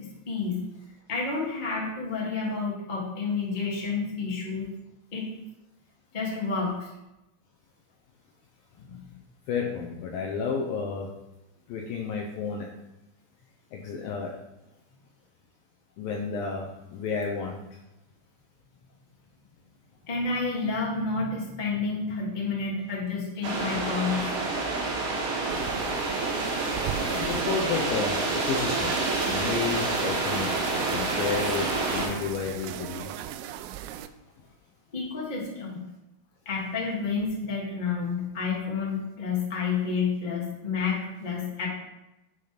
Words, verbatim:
peace. I don't have to worry about optimizations issues. It just works. Fair point, but I love uh, tweaking my phone ex- uh, when the way I want. And I love not spending thirty minutes adjusting icons. What about that uh, ecosystem? Games, icons, and shared any devices, you know? Ecosystem. Apple wins that round. iPhone plus iPad plus Mac plus